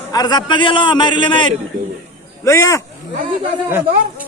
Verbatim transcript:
আর জাপ্পা দিয়ে লো মারিলে মাইর লইয়া